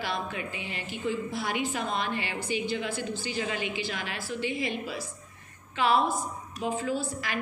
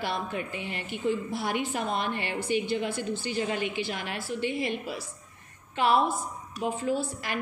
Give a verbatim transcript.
काम करते हैं कि कोई भारी सामान है उसे एक जगह से दूसरी जगह लेके जाना है, सो they help us. Cows, buffaloes and